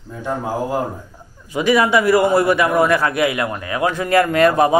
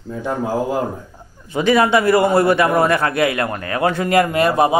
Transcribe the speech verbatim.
মেয়েটার মা বাবাও নাই। যদি জানতাম এরকম হইব আমরা অনেক আগে আইলাম মানে। এখন শুনি আর মেয়ের বাবা